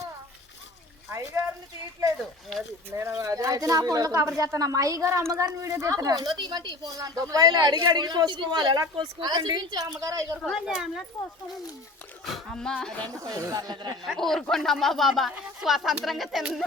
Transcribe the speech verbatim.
అయ్యగారిని తీయట్లేదు. అయితే నా ఫోన్ లో కవర్ చేస్తాను. అయ్యగారు అమ్మగారిని వీడియో తీస్తున్నారు. బొప్పాయిలు అడిగి అడిగి కోసుకోవాలి. ఎలా కోసుకోకండి అమ్మ, ఊరుకోండి అమ్మా బాబా, స్వతంత్రంగా తిన్న